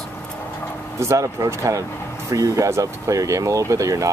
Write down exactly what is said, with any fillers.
Does that approach kind of free you guys up to play your game a little bit, that you're not